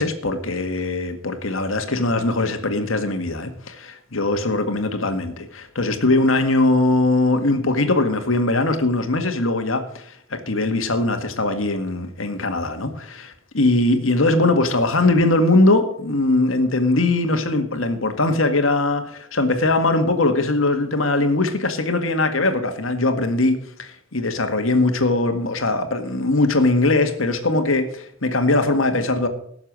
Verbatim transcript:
porque, porque la verdad es que es una de las mejores experiencias de mi vida, ¿eh? Yo eso lo recomiendo totalmente. Entonces estuve un año y un poquito, porque me fui en verano, estuve unos meses y luego ya activé el visado una vez estaba allí en, en Canadá, ¿no? Y, y entonces, bueno, pues trabajando y viendo el mundo, mmm, entendí, no sé, la importancia que era... O sea, empecé a amar un poco lo que es el, el tema de la lingüística. Sé que no tiene nada que ver, porque al final yo aprendí y desarrollé mucho, o sea, mucho mi inglés, pero es como que me cambió la forma de pensar